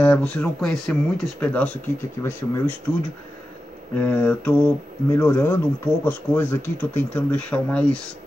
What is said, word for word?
É, vocês vão conhecer muito esse pedaço aqui, que aqui vai ser o meu estúdio. É, eu tô melhorando um pouco as coisas aqui, tô tentando deixar o mais